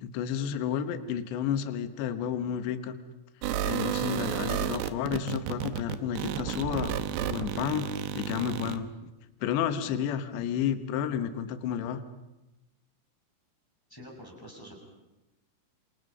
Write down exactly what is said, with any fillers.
Entonces eso se revuelve y le queda una ensaladita de huevo muy rica. Entonces la voy a probar. Eso se puede acompañar con galleta soda o en pan y queda muy bueno. Pero no, eso sería. Ahí pruébelo y me cuenta cómo le va. Sí, no, por supuesto.